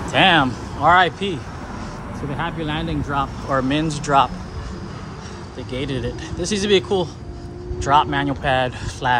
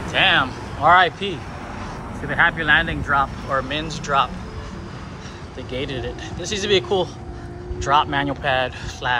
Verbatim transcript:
Damn, R I P to the Happy Landing drop, or Min's drop. They gated it. This used to be a cool drop manual pad flag.